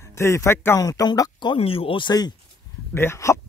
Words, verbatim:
thì phải cần trong đất có nhiều oxy để hấp